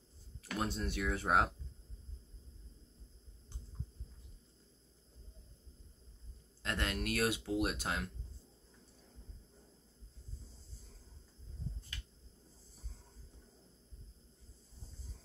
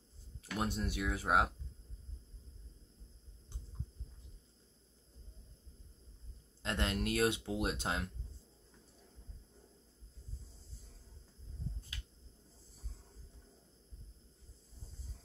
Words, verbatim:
ones and zeros route. And then Neo's bullet time.